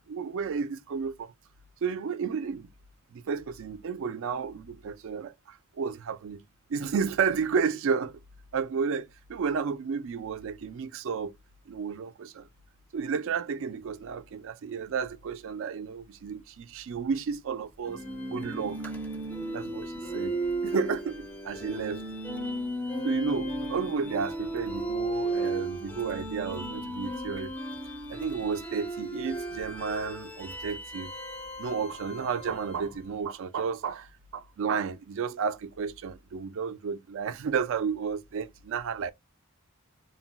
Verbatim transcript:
Wh- where is this coming from? So imme- immediately the first person, everybody now looked at each other like, ah, what's happening? Is this that the question? And we were like, people were not hoping maybe it was like a mix up, you know, was wrong question. So the lecturer taking the course now came and said, yes, that's the question that you know she she, she wishes all of us good luck. That's what she said. And she left. So you know, everybody has prepared the whole um, the whole idea was going to be a theory. I think it was thirty-eight German objective, no option. You know how German objective, no option, just blind. You just ask a question, they will just draw the line. That's how it was. Then she now had like